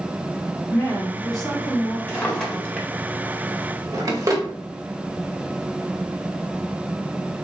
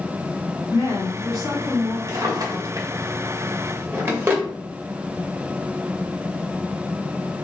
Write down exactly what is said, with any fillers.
Yeah, there's something more.